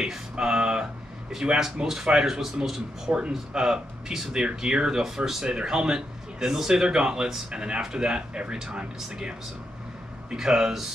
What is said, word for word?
Uh, if you ask most fighters what's the most important uh, piece of their gear, they'll first say their helmet, yes. Then they'll say their gauntlets, and then after that, every time, it's the gambeson. Because